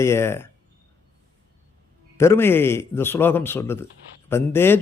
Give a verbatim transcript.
பெருமையை இந்த ஸ்லோகம் சொல்லுது. வந்தே